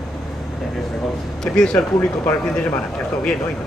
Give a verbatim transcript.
Empieza el público para el fin de semana, que ha estado bien hoy, ¿no?